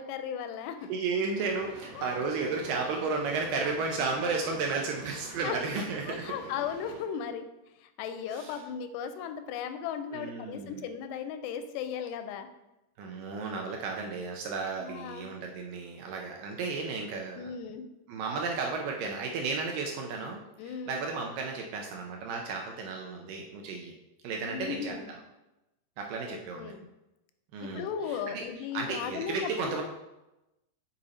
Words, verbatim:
Curry వల్ల ఏం చేయను. ఆ రోజు ఎదురు చేపల కూర ఉండగానే కర్రీ పాయింట్ సాంబార్ వేసుకొని తినాల్సింది. అవును మరి. అయ్యో పాపం మీకోసం అంత ప్రేమగా వండినప్పుడు కనీసం హ్మ్. చిన్నదైనా టేస్ట్ చెయ్యాలి గదా! అమ్మో! నా వల్ల కాదండి. అసల అది ఆ! ఏమంటారు దీన్ని అలాగా అంటే నేనింకా హ్మ్. మా అమ్మ దానికి అలవాటు పడిపోయాను. అయితే నేనన్నా చేసుకుంటాను. హ్మ్. లేకపోతే మా అమ్మకైనా చెప్పేస్తాననమాట. నాకు చేపలు తినాలనుంది నువ్వు చెయ్యి. లేదనంటే నేను హుహు. చేత్తాను. అట్లనే ఓకే. చెప్పేవాడిని. హ్మ్. ఇప్పుడు అంటే, ఇది అంటే ఎదుటి వ్యక్తి వాడలేనప్పుడు కొంతమంది